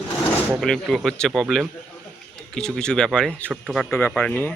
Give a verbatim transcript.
Problem একটু হচ্ছে problem কিছু কিছু ব্যাপারে, ছোট্টখাট্টো ব্যাপার নিয়ে।